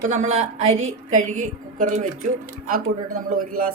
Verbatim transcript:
അപ്പോൾ നമ്മൾ അരി കഴുകി കുക്കറിൽ വെച്ചു. ആ കൂട്ടോട്ട് നമ്മൾ ഒരു ഗ്ലാസ്